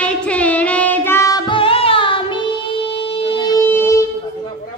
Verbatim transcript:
ছেড়ে যাব আমি